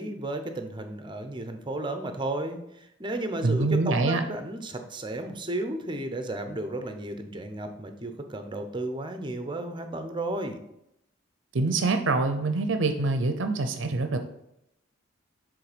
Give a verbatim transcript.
với cái tình hình ở nhiều thành phố lớn mà thôi. Nếu như mà Mình giữ cũng cho nghĩ cống vậy rác á. rãnh sạch sẽ một xíu thì đã giảm được rất là nhiều tình trạng ngập mà chưa có cần đầu tư quá nhiều với hóa tân rồi. Chính xác rồi, mình thấy cái việc mà giữ cống sạch sẽ thì rất là